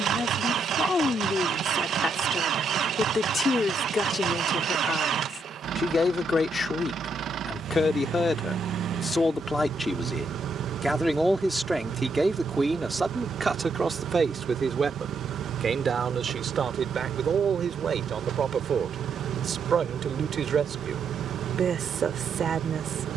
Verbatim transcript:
"As we found thee," said Hester, with the tears gushing into her eyes. She gave a great shriek, and Curdie heard her, and saw the plight she was in. Gathering all his strength, he gave the queen a sudden cut across the face with his weapon, came down as she started back with all his weight on the proper foot, and sprung to Luti's rescue. Abyss of sadness,